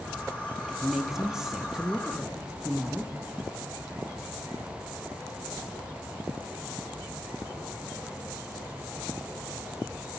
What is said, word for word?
Makes me sick to look at it, you know?